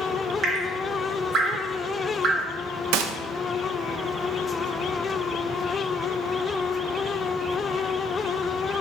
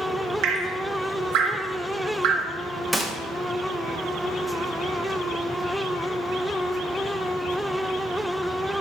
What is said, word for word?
(no speech)